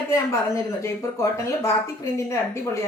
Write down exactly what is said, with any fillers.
ഞാൻ പറഞ്ഞിരുന്നു ജയ്പൂർ കോട്ടണിൽ ബാത്തി പ്രിന്റിന്റെ അടിപൊളിയായ